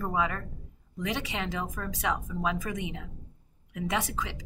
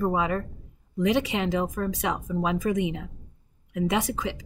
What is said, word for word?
for water, lit a candle for himself and one for Lena, and thus equipped,